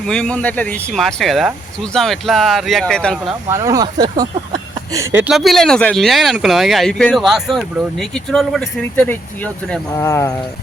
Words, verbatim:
మేము ముందు అట్లా తీసి మార్చిన కదా, చూద్దాం ఎట్లా రియాక్ట్ అవుతా అనుకున్నాం. మనోడు మాత్రం ఎట్లా ఫీల్ అయినావు సార్? నిజంగా అనుకున్నాం ఇక అయిపోయింది. వాస్తవం ఇప్పుడు నీకు ఇచ్చిన వాళ్ళు కూడా సిరిగితే ఇవ్వచ్చునేమో.